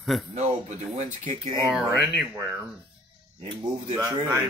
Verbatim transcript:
No, but the wind's kicking in. Or bro. Anywhere. They moved the that trailer.